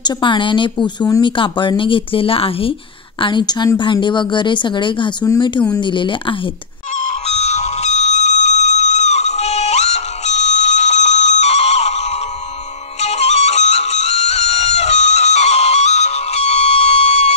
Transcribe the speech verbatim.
पाण्याने पुसून मी कापडने घेतलेला आहे आणि छान भांडे वगैरे सगळे घासून मी ठेवून दिलेले आहेत।